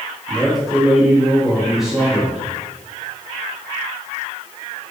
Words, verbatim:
Let the lady go on the side.